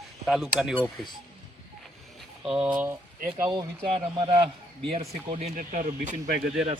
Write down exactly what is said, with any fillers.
તાલુકાની ઓફિસ. એક આવો વિચાર અમારા બીઆરસી કોર્ડિનેટર બિપિનભાઈ ગજેરા